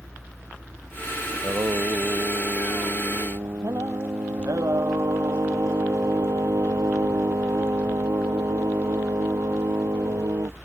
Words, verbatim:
Hello. Hello. Hello.